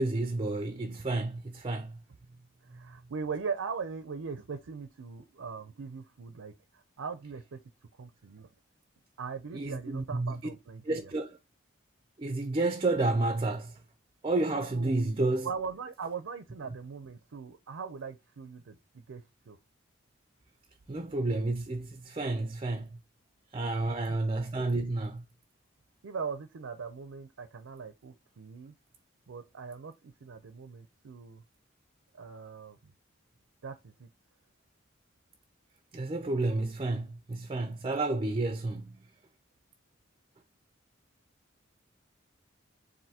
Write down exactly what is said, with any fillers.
this, but it's fine. It's fine. Wait, were you how were you, were you expecting me to um, give you food? Like, how do you expect it to come to you? I believe you It's are the northern part the of Nigeria. gesture. It's the gesture that matters. All you have to do So, is but just I was not I was not eating at the moment. So how would I show you the, the gesture? no problem. It's it's it's fine. It's fine. I I understand it now. If I was eating at that moment, I cannot like okay, but I am not eating at the moment. So um, that is it. There's no problem. It's fine. It's fine. Salah will be here soon.